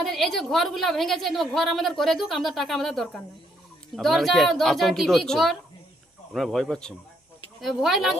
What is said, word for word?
এই যে ঘরগুলো ভেঙেছে, ঘর আমাদের করে দুক, আমাদের টাকা আমাদের দরকার নাই। দরজা দরজা টিভি ঘর, আপনারা ভয় পাচ্ছেন? ভয় লাগছে।